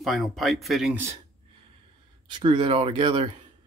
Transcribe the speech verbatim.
final pipe fittings, screw that all together,